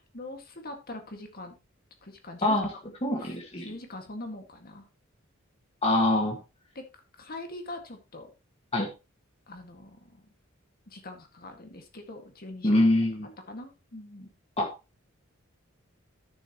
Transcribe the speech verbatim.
ロスだったらくじかん、くじかん、10ああ、そそうなんですね。時間そんなもんかな。あで、帰りがちょっと、あ、はい。あの、時間がかかるんですけど、12う時間ぐらいかかっーん。たかな。うん、あ、